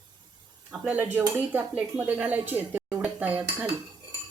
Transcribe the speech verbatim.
आपल्याला जेवढी त्या प्लेटमध्ये घालायची आहे तेवढ्या तायात घालू.